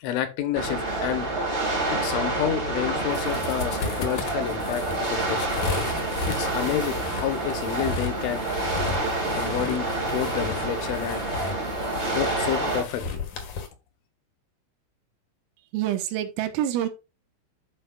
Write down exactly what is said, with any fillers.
enacting the shift, and it somehow reinforces the psychological impact of the festival. It's amazing how a single day can embody both the reflection and hope so perfectly. Yes, like that is really